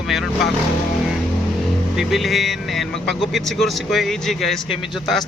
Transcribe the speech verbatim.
Mayroon pa akong bibilhin and magpagupit siguro si Kuya A J guys, kaya medyo taas